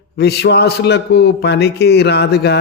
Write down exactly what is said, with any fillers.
విశ్వాసులకు పనికి రాదుగా